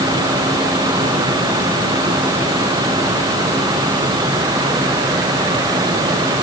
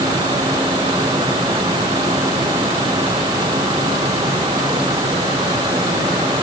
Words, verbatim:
(no speech)